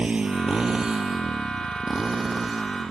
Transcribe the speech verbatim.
(no speech)